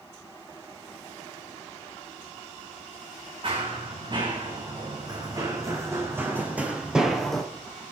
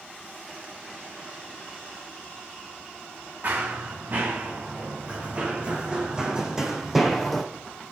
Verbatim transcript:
(no speech)